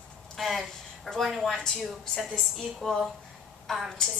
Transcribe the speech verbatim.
And we're going to want to set this equal um, to